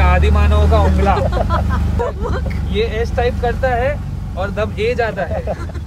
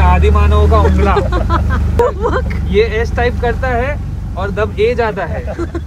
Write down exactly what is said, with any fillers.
आदिमानव का उंगला ये इस टाइप करता है और जब एज आता है